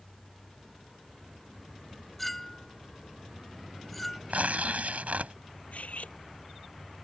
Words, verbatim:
(no speech)